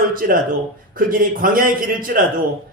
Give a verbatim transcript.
일지라도 그 길이 광야의 길일지라도